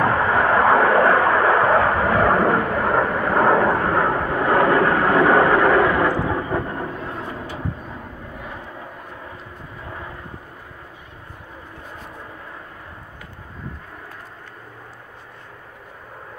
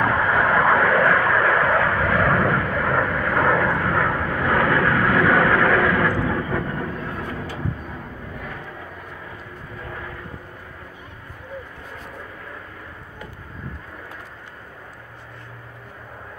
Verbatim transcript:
(no speech)